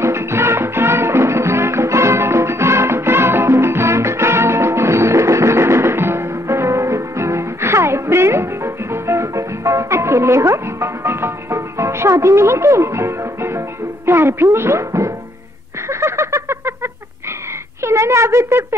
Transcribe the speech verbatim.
Hi Prince, अकेले हो? शादी नहीं की? प्यार भी नहीं? इन्होंने अभी तक